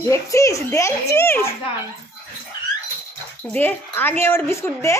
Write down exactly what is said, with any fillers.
দেখছিস দেখছিস দে আগে ওর বিস্কুট দে